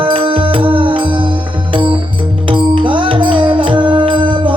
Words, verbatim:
(no speech)